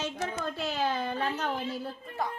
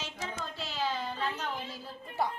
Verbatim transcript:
దగ్గర కోటే లంగా ఓనీలు